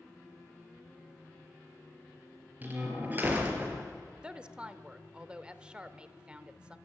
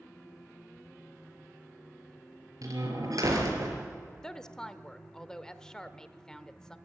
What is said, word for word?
So does Kleinworth, although F sharp may be found in some